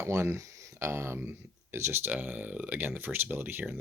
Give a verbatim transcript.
one um, is just, uh, again, the first ability here in